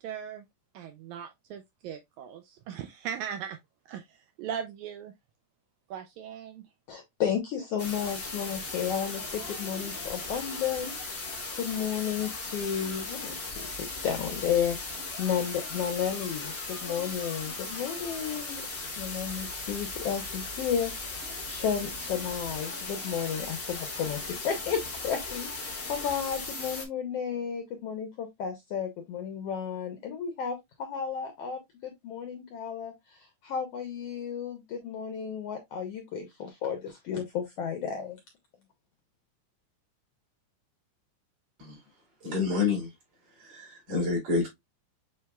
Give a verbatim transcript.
laughter, and lots of giggles. Love you, Glossian. Thank you so much, Mama Kay. I want to say good morning to Abundance. Good morning to, let me see, it's down there. Nalani. Good morning. Good morning. And let me see who else is here. Shanai. Good morning. I forgot to pronounce it right. Hello, good morning, Renee. Good morning, Professor. Good morning, Ron. And we have Kala up. Good morning, Kala. How are you? Good morning. What are you grateful for this beautiful Friday? Good morning. I'm very grateful